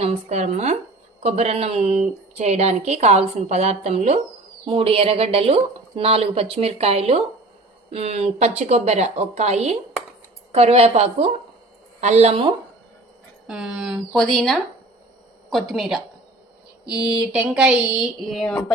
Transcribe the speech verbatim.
నమస్కారమ్మా. కొబ్బరన్నం చేయడానికి కావాల్సిన పదార్థములు: మూడు ఎర్రగడ్డలు, నాలుగు పచ్చిమిరకాయలు, పచ్చి కొబ్బరి ఒక్కాయి, కరివేపాకు, అల్లము, పుదీనా, కొత్తిమీర. ఈ టెంకాయ